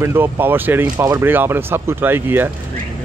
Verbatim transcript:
Window, power sharing, power break आपने सब कुछ ट्राई किया है।